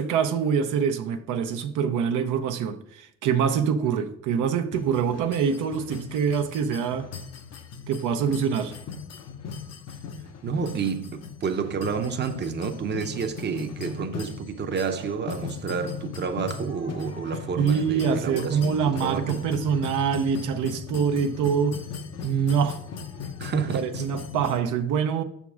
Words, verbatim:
caso voy a hacer eso, me parece súper buena la información. ¿Qué más se te ocurre? ¿Qué más se te ocurre? Bótame ahí todos los tips que veas que sea, que pueda solucionar. No, y pues lo que hablábamos antes, ¿no? Tú me decías que, que de pronto eres un poquito reacio a mostrar tu trabajo o, o la forma de Y hacer elaboración como de la tu marca trabajo. personal y echar la historia y todo. No, me parece una paja y soy bueno